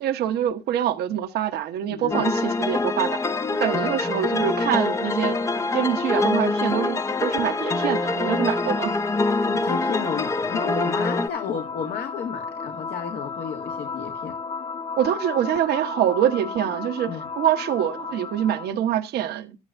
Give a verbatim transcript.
那个时候就是互联网没有这么发达，就是那些播放器其实也不发达，感觉那个时候就是看那些电视剧啊、动画片都是都是买碟片的，你有买过吗？碟片我我妈家我我妈会买，然后家里可能会有一些碟片。我当时我家里我感觉好多碟片啊，就是不光是我自己会去买那些动画片。